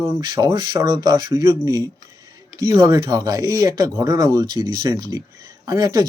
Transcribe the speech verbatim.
এবং সহজ সরলতার সুযোগ নিয়ে কীভাবে ঠকায়। এই একটা ঘটনা বলছি রিসেন্টলি, আমি একটা